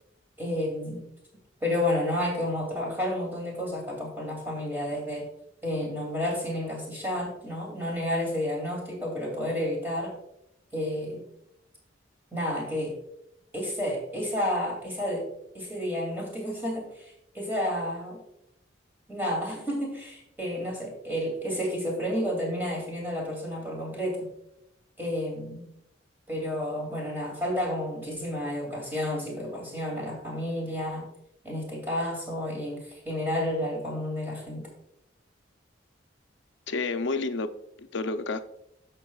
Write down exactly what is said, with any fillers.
Eh, pero bueno, ¿no? Hay que como trabajar un montón de cosas capaz con la familia, desde eh, nombrar sin encasillar, ¿no? No negar ese diagnóstico, pero poder evitar, eh, nada, que ese, esa, esa, ese diagnóstico, esa, esa nada, eh, no sé, el, ese esquizofrénico termina definiendo a la persona por completo. Eh, pero bueno, nada, falta como muchísima educación, psicoeducación a la familia, en este caso, y en general al común de la gente. Che, muy lindo todo lo que acá